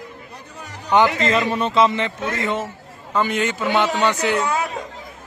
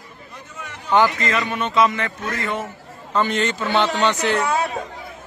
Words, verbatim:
आपकी हर मनोकामनाएं पूरी हो, हम यही परमात्मा से